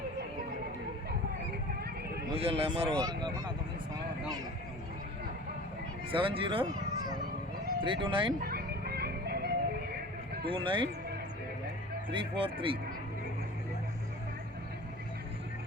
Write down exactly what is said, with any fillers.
Nuzendla MRO seven zero three two nine two nine three four three